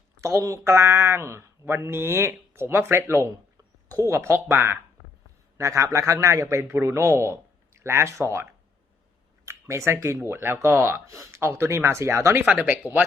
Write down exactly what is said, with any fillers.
ตรงกลางวันนี้ผมว่าเฟร็ดลงคู่กับพ็อกบานะครับและข้างหน้ายังเป็นบรูโน่แรชฟอร์ดเมสันกรีนวูดแล้วก็อองโตนี่มาร์เซียลตอนนี้ฟันเดอร์เบกผมว่า